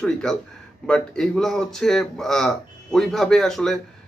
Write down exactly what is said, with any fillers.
historical, but এইগুলা হচ্ছে ওইভাবে আসলে